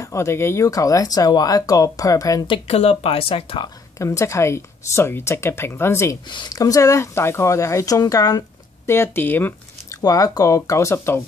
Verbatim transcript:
我哋嘅要求咧就係畫一個 perpendicular bisector， 咁即係垂直嘅平分線。咁即係咧，大概我哋喺中間呢一點畫一個九十度